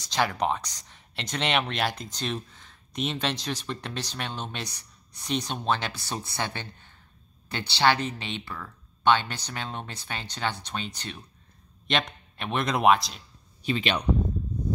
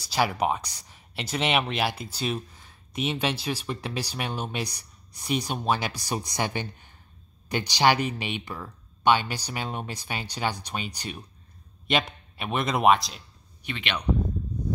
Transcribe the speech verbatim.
Chatterbox, and today I'm reacting to The Adventures with the Mister Man Loomis, Season one, Episode seven, The Chatty Neighbor, by Mister Man Loomis fan twenty twenty-two. Yep, and we're gonna watch it. Here we go.